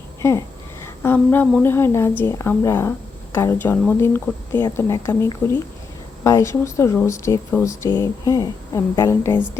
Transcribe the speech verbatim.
হ্যাঁ, আমরা মনে হয় না যে আমরা কারো জন্মদিন করতে এত ন্যাকামি করি, বা এই সমস্ত রোজ ডে, ফোজ ডে, হ্যাঁ, ভ্যালেন্টাইন্স ডে